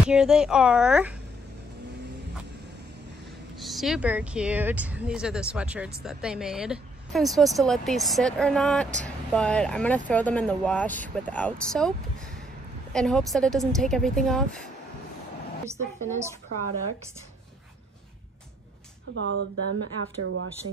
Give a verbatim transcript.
Here they are. Super cute. These are the sweatshirts that they made. If I'm supposed to let these sit or not, but I'm gonna throw them in the wash without soap in hopes that it doesn't take everything off. Here's the finished product of all of them after washing.